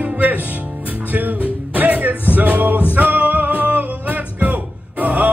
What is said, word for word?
wish to make it so, so